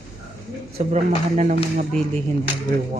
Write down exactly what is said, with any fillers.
Sobrang mahal na ng mga bilihin everyone.